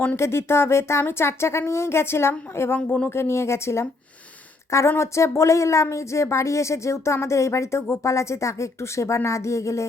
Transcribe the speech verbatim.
বোনকে দিতে হবে। তা আমি চার চাকা নিয়েই গেছিলাম এবং বনুকে নিয়ে গেছিলাম, কারণ হচ্ছে বলেই এলাম যে বাড়ি এসে যেহেতু আমাদের এই বাড়িতেও গোপাল আছে, তাকে একটু সেবা না দিয়ে গেলে